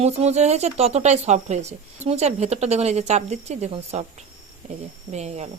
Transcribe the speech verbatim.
মুচমুচে হয়েছে ততটাই সফট হয়েছে। মুচমুচে আর ভেতরটা দেখুন এই যে চাপ দিচ্ছি দেখুন সফট, এই যে ভেঙে গেল।